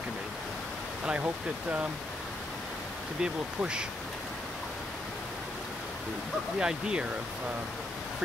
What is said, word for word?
committee. And I hope that um, to be able to push the, the idea of uh,